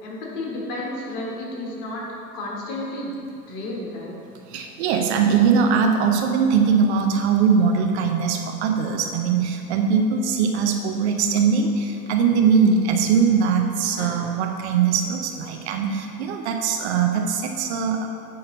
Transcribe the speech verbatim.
Empathy depends when it is not constantly drained, right? Yes, and you know, I've also been thinking about how we model kindness for others. I mean, when people see us overextending, I think they may assume that's uh, what kindness looks like, and you know, that's uh, that sets a